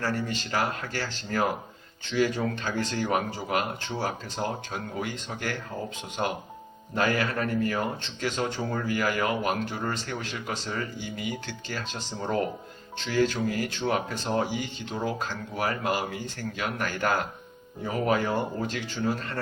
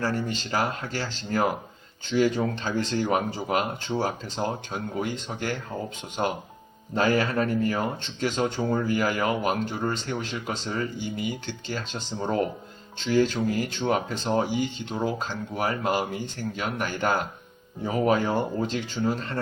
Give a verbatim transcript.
하나님이시라 하게 하시며 주의 종 다윗의 왕조가 주 앞에서 견고히 서게 하옵소서. 나의 하나님이여, 주께서 종을 위하여 왕조를 세우실 것을 이미 듣게 하셨으므로 주의 종이 주 앞에서 이 기도로 간구할 마음이 생겼나이다. 여호와여, 오직 주는 하나님